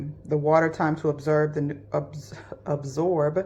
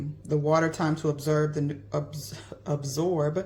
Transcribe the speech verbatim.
the water time to absorb the absorb